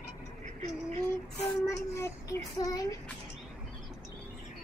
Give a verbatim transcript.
Leave for my lucky son.